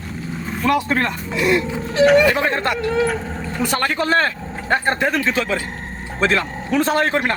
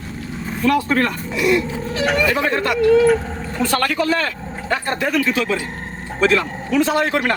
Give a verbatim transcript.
কোনো আওয়াজ করবি না, এইভাবে করে থাক। কোন চালাকি করলে একটা দিয়ে দিন কিন্তু একবারে ওই দিলাম, কোনো চালাকি করবি না।